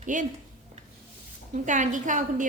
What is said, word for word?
กินน้ำตาลกินข้าวคนเดียว